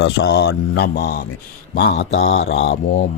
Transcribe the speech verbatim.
నమామి మాతా రామో